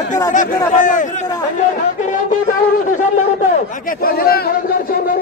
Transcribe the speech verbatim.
शंभर रुपये